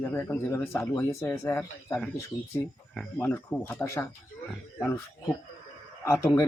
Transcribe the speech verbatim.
যেভাবে এখন যেভাবে চালু হয়েছে স্যার চারদিকে শুনছি মানুষ খুব হতাশা, মানুষ খুব আতঙ্কে